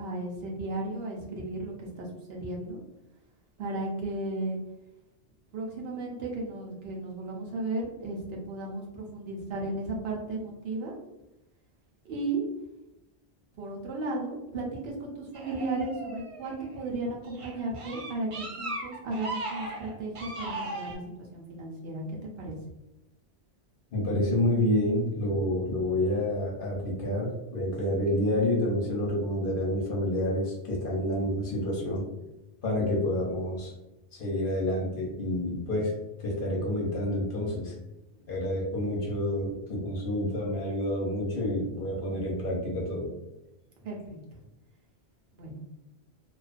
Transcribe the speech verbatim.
a ese diario, a escribir lo que está sucediendo, para que próximamente que nos, que nos volvamos a ver, este, podamos profundizar en esa parte emotiva. Y, por otro lado, platiques con tus familiares sobre cuánto podrían acompañarte para que juntos hagamos una estrategia para mejorar la situación financiera. ¿Qué te parece? Me parece muy bien, lo, lo voy a, a aplicar, voy a crear el diario y también se lo recomendaré a mis familiares que están en la misma situación para que podamos seguir adelante. Y pues te estaré comentando entonces. Agradezco mucho tu consulta, me ha ayudado mucho y voy a poner en práctica todo. Perfecto. Bueno,